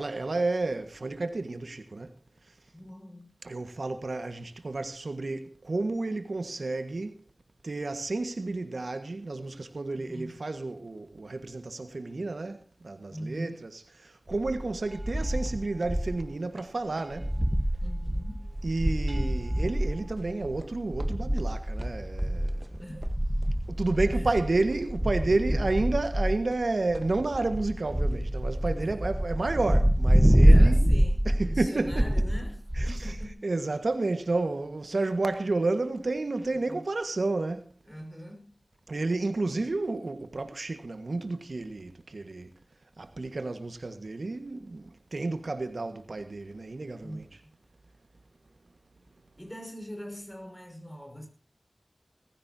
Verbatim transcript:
Ela, ela é fã de carteirinha do Chico, né? Eu falo pra... A gente conversa sobre como ele consegue ter a sensibilidade nas músicas quando ele, ele faz o, o, a representação feminina, né? Nas, nas uhum. letras. Como ele consegue ter a sensibilidade feminina pra falar, né? Uhum. E ele, ele também é outro, outro babilaca, né? Tudo bem que o pai dele, o pai dele ainda, ainda é, não na área musical, obviamente, né? Mas o pai dele é, é, é maior, mas ele... Ah, sim. Missionário, né? Exatamente, não, o Sérgio Buarque de Holanda não tem, não tem nem comparação, né? Uhum. Ele, inclusive o, o próprio Chico, né? Muito do que, ele, do que ele aplica nas músicas dele tem do cabedal do pai dele, né? Inegavelmente. E dessa geração mais nova?